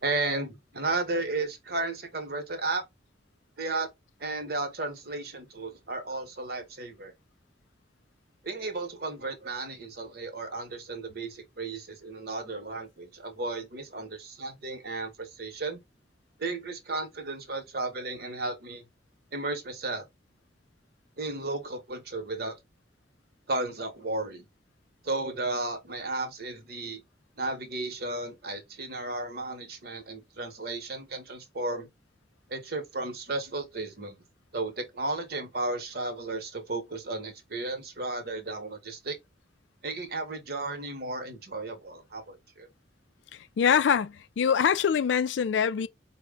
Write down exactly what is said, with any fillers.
And another is currency converter app. They are and the translation tools are also lifesaver. Being able to convert money instantly or understand the basic phrases in another language avoid misunderstanding and frustration. They increase confidence while traveling and help me immerse myself in local culture without constant worry. So the my apps is the navigation, itinerary management, and translation can transform a trip from stressful to smooth. So technology empowers travelers to focus on experience rather than logistics, making every journey more enjoyable. How about you? Yeah, you actually mentioned everything